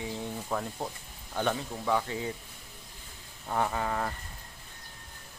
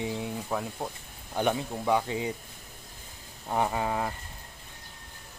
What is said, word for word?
Kunin po, alamin kung bakit uh, uh,